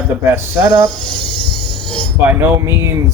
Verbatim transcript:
the best setup. By no means